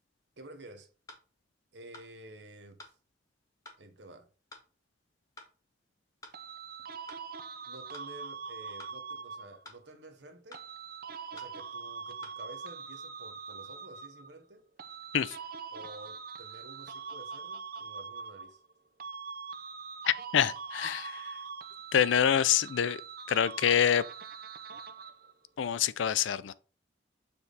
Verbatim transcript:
¿Qué prefieres? Eh, ahí te va. No tener, eh, no, te, o sea, no tener frente. O sea, que tu, que tu cabeza empiece por, por los ojos, así sin frente. O tener un hocico de cerdo en lugar de una nariz. Tener, de, creo que un hocico de cerdo.